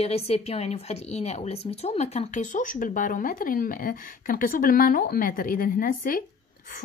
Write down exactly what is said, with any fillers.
ريسيبيون يعني فواحد الاناء ولا سميتو ما كنقيسوش بالبارومتر، يعني كنقيسو بالمانومتر. اذا هنا سي